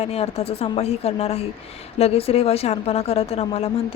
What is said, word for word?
आणि अर्थाचा सांभाळही करणार आहे. लगेच रेवा शहाणपणा करत रमाला म्हणते,